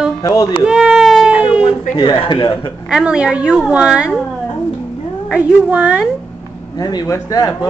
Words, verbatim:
How old are you? Yay! She had her one finger yeah, out. I know. Emily, are you one? Oh, no. Are you one? Emmy, what's that?